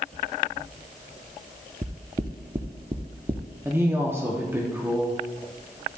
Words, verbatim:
And he also had been cruel.